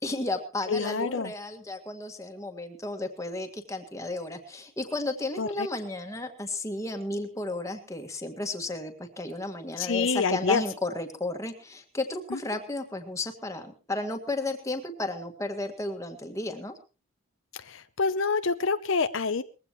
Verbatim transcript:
y apaga la luz Claro, real ya cuando sea el momento, después de X cantidad de horas. Y cuando tienes una correcto. mañana así a mil por hora, que siempre sucede, pues que hay una mañana de Sí, esas que hay andas en días. corre-corre, ¿qué trucos Ujú. rápidos pues usas para, para no perder tiempo y para no perderte durante el día, ¿no? Pues no, yo creo que ahí